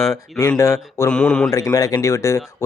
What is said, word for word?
மீண்டும் ஒரு மூணு மூன்றரைக்கு மேலே கிண்டி விட்டு